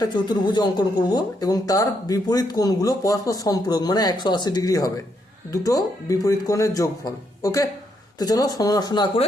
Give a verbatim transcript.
একটা চতুর্ভুজ অঙ্কন করব এবং তার বিপরীত কোণগুলো পরস্পর সম্পূরক মানে একশো আশি ডিগ্রি হবে, দুটো বিপরীত কোণের যোগফল। ওকে, তো চলো সময় নষ্ট না করে